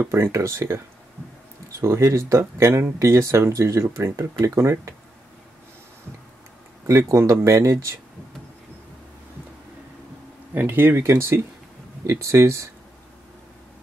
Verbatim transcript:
printers here. So here is the Canon T S seven hundred printer. Click on it. Click on the manage, and here we can see it says